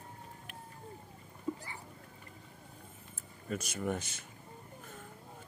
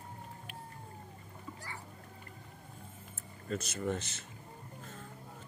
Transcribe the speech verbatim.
It's fresh.